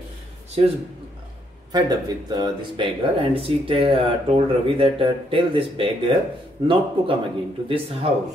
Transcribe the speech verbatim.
She was fed up with uh, this beggar, and she uh, told Ravi that uh, tell this beggar not to come again to this house.